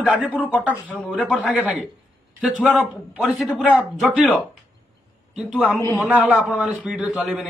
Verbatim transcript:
Ghazipur Cuttack refer सांगे सांगे से छुआर परिस्थिति पूरा जटिल किंतु हमको मना हला आपण माने स्पीड रे चलेबे।